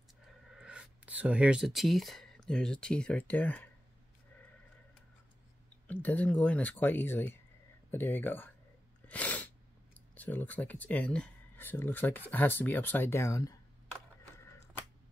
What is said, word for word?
So here's the teeth. There's the teeth right there. It doesn't go in as quite easily, but there you go. So it looks like it's in. So it looks like it has to be upside down.